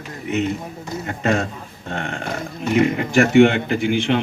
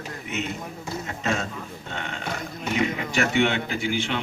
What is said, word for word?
এই একটা জাতীয় একটা জিনিসও